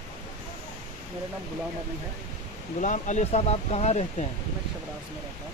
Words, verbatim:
मेरा नाम गुलाम अली है। गुलाम अली साहब, आप कहाँ रहते हैं? मैं शबरास में रहता हूँ।